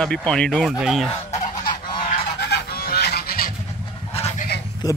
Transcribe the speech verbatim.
अभी पानी ढूंढ रही हैं। तो